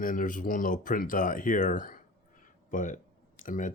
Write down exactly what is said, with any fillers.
And then there's one little print dot here, but I mean,